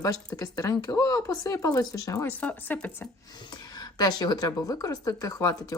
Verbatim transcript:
Бачите, таке стареньке, о, посипалось уже, ой, сипеться. Теж його треба використати, хватить його.